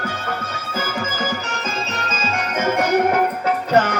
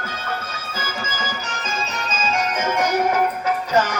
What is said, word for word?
(no speech)